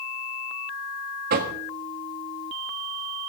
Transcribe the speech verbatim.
(no speech)